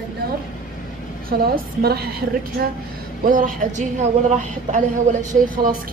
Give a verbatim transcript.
النار خلاص، ما راح احركها ولا راح اجيها ولا راح احط عليها ولا شيء، خلاص